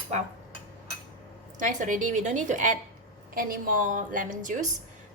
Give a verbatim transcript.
Wow, nice already. We don't need to add any more lemon juice.